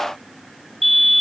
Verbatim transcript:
(no speech)